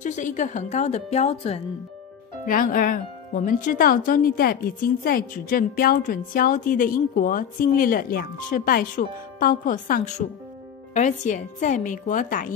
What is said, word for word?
这是一个很高的标准。然而我们知道 Johnny Depp 已经在举证标准较低的英国经历了两次败诉，包括上诉，而且在美国打赢